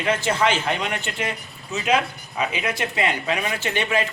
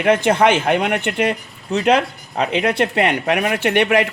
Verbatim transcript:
এটা হচ্ছে high high মানে হচ্ছে টুইটার, আর এটা হচ্ছে প্যান প্যান মানে হচ্ছে লেফট রাইট